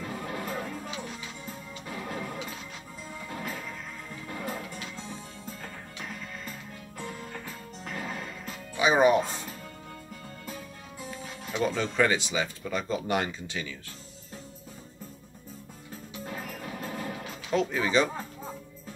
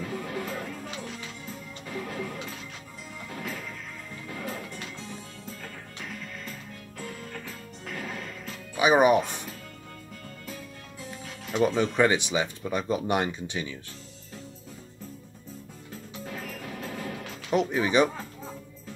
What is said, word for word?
Fire off. I've got no credits left, but I've got nine continues. Oh, here we go.